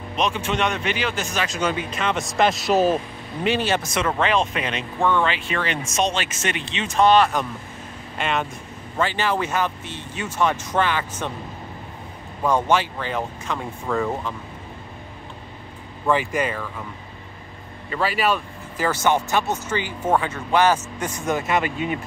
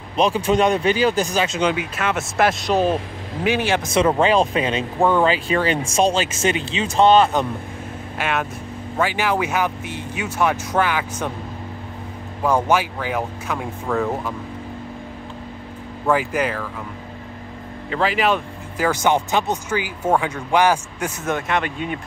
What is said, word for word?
Welcome to another video. This is actually going to be kind of a special mini episode of Rail Fanning. We're right here in Salt Lake City, Utah, um, and right now we have the Utah track, some, well, light rail coming through, um, right there. Um, and right now, there's South Temple Street, four hundred West. This is a kind of a Union